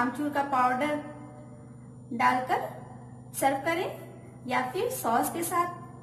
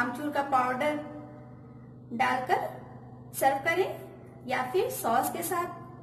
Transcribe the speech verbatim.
आमचूर का पाउडर डालकर सर्व करें या फिर सॉस के साथ